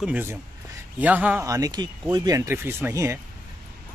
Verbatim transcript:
Museum. यहाँ आने की कोई भी एंट्री फीस नहीं है।